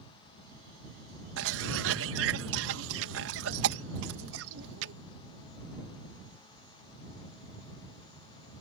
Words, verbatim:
(no speech)